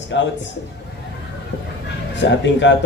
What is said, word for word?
Scouts sa ating kato